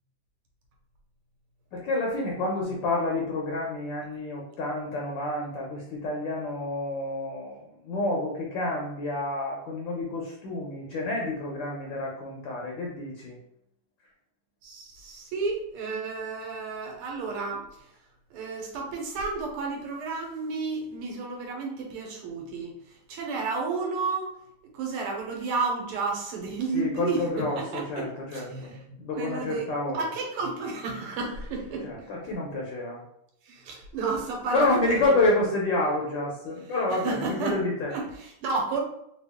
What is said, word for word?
Perché alla fine quando si parla di programmi anni ottanta novanta, questo italiano nuovo che cambia con i nuovi costumi, ce n'è di programmi da raccontare, che dici? Sì, eh, allora eh, sto pensando a quali programmi mi sono veramente piaciuti. Ce n'era uno, cos'era quello di Augias Sì, il di, polpo di- grosso, certo, certo, dopo una quello di... certa Ma ora, che colpa? certo, a chi non piaceva? No, sto Però non mi parlando. ricordo che fosse di Augias, però vabbè, non mi vedo di te. No,